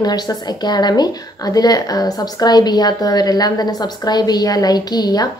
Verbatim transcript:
Nurses academy. അതിൽ subscribe ചെയ്യാത്തവരെല്ലാം തന്നെ subscribe ചെയ്യുക, ലൈക്ക് ചെയ്യുക.